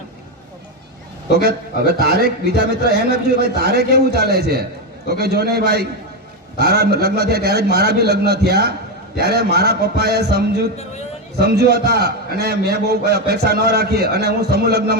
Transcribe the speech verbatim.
તો કે હવે તારે બીજા મિત્ર એમ પૂછ્યું ભાઈ તારે કેવું ચાલે છે? તો કે જો નહીં ભાઈ, તારા લગ્ન થયા ત્યારે જ મારા બી લગ્ન થયા, ત્યારે મારા પપ્પાએ સમજુ સમજુ હતા અને મેં બહુ અપેક્ષા ન રાખી અને હું સમૂહ લગ્ન